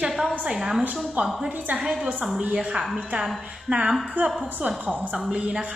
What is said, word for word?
จะต้องใส่น้ำให้ชุ่มก่อนเพื่อที่จะให้ตัวสำลีค่ะมีการน้ำเคลือบทุกส่วนของสำลีนะคะ